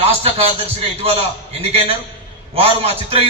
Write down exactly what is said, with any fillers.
రాష్ట్ర కార్యదర్శిగా ఇటీవల ఎన్నికైనారు. వారు మా చిత్ర